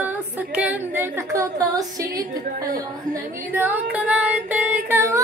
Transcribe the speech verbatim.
叫んでたことを知ってたよ。涙をこらえて